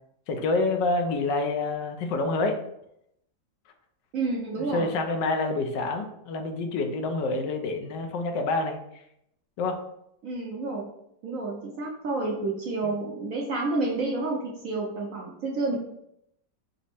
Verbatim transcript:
Sẽ chơi và nghỉ lại à, thành phố Đồng Hới. Ừ, đúng Rồi rồi. sang ngày mai là buổi sáng là mình di chuyển từ Đồng Hới rồi đến à, Phong Nha Kẻ Bàng này, đúng không? Ừ, đúng rồi. Đúng rồi, chính xác. Thôi buổi chiều đấy, sáng thì mình đi đúng không, thì chiều tầm khoảng trưa trưa